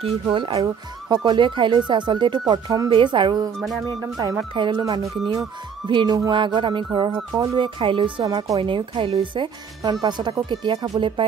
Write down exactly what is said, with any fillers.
কি হ'ল আৰু সকলোৱে খাই লৈছে আসলতে এটো প্ৰথম বেচ আৰু মানে আমি একদম টাইমত খাই ললো মানুহখিনিও ভিৰ নোহোৱা আগত আমি ঘৰৰ সকলোৱে খাই লৈছো আমাৰ কইনায়ো খাই লৈছে কাৰণ পাছত আকৌ কেতিয়া খাবলৈ পায়